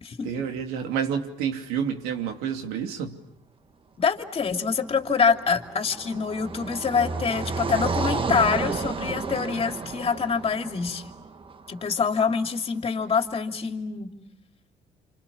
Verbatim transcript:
Teoria de... Mas não tem filme, tem alguma coisa sobre isso? Deve ter, se você procurar, a- acho que no YouTube você vai ter, tipo, até documentário sobre as teorias que Ratanabá existe. Que o pessoal realmente se empenhou bastante em,